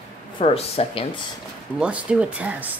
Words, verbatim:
for a second. Let's do a test.